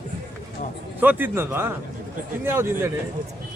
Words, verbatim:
ಸೋತಿದ್ನಲ್ವಾ? ಇನ್ಯಾವ್ದು ಹಿಂದೆಡೆ